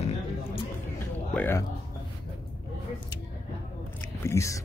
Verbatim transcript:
But yeah, peace.